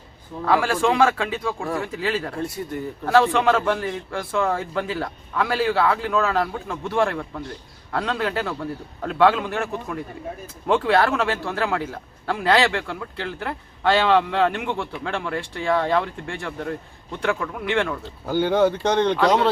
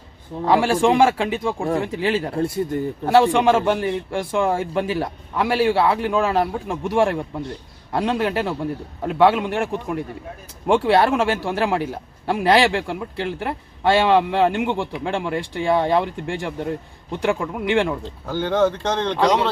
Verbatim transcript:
ಆಮೇಲೆ ಸೋಮವಾರ ಖಂಡಿತವಾಗಿ ಕೊಡ್ತೀವಿ ಅಂತ ಹೇಳಿದ್ದಾರೆ. ನಾವು ಸೋಮವಾರ ಬಂದು ಇದು ಬಂದಿಲ್ಲ. ಆಮೇಲೆ ಈಗ ಆಗ್ಲಿ ನೋಡೋಣ ಅಂದ್ಬಿಟ್ಟು ನಾವು ಬುಧವಾರ ಇವತ್ತು ಬಂದ್ವಿ. ಹನ್ನೊಂದು ಗಂಟೆ ನಾವು ಬಂದಿದ್ದು. ಅಲ್ಲಿ ಬಾಗಿಲು ಮುಂದೆ ಕೂತ್ಕೊಂಡಿದ್ದೀವಿ. ಮೌಖಿಕ ಯಾರಿಗೂ ನಾವೇನು ತೊಂದರೆ ಮಾಡಿಲ್ಲ. ನಮ್ಗೆ ನ್ಯಾಯ ಬೇಕು ಅಂದ್ಬಿಟ್ಟು ಕೇಳಿದ್ರೆ ನಿಮಗೂ ಗೊತ್ತು ಮೇಡಮ್ ಅವ್ರು ಎಷ್ಟು ಯಾವ ರೀತಿ ಬೇಜವಾಬ್ದಾರಿ ಉತ್ತರ ಕೊಟ್ಕೊಂಡು ನೀವೇ ನೋಡ್ಬೇಕು. ಅಲ್ಲಿರೋ ಅಧಿಕಾರಿಗಳು